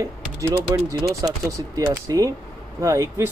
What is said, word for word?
zero point zero सात सौ सत्यासी हाँ एकवीस